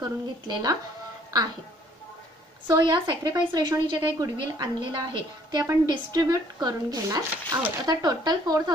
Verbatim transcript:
करून घेतलेला आहे. सो या सॅक्रिफाईस रेशोनी जे काही गुडविल आणलेलं आहे ते आपण डिस्ट्रीब्यूट करून घेणार आहोत. आता टोटल फोर